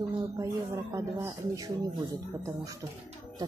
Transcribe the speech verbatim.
Думаю, по евро, по два ничего не будет, потому что